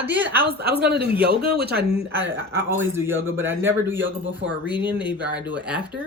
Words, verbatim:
I did. I was I was gonna do yoga, which I, I I always do yoga, but I never do yoga before reading. Either I do it after.